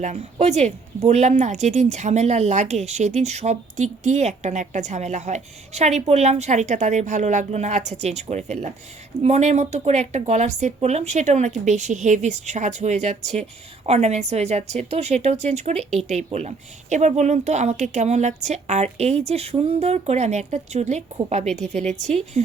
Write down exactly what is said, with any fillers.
ওই যে বললাম না, যেদিন ঝামেলা লাগে সেদিন সব দিক দিয়ে একটা না একটা ঝামেলা হয়। শাড়ি পরলাম, শাড়িটা তাদের ভালো লাগলো না, আচ্ছা চেঞ্জ করে ফেললাম। মনের মতো করে একটা গলার সেট পরলাম, সেটাও নাকি বেশি হেভি সাজ হয়ে যাচ্ছে, অর্নামেন্টস হয়ে যাচ্ছে, তো সেটাও চেঞ্জ করে এটাই পরলাম। এবার বলুন তো আমাকে কেমন লাগছে? আর এই যে সুন্দর করে আমি একটা চুলে খোপা বেঁধে ফেলেছি,